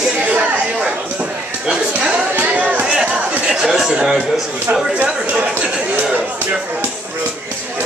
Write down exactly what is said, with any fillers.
That's a nice, that's a nice.